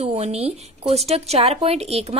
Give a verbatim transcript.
વસ્તુઓની કોષ્ટક ચાર પોઈન્ટ એક માં